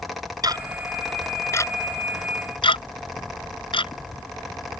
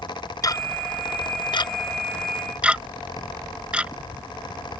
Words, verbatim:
(no speech)